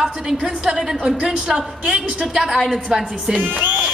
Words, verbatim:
Zu den Künstlerinnen und Künstlern gegen Stuttgart einundzwanzig sind.